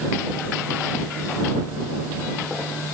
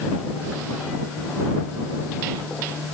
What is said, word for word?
(no speech)